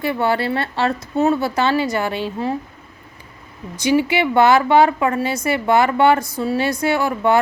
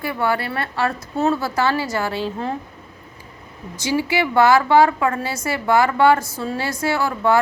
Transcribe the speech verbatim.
के बारे में अर्थपूर्ण बताने जा रही हूँ, जिनके बार बार पढ़ने से, बार बार सुनने से और बार